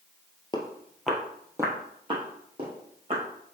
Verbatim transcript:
(no speech)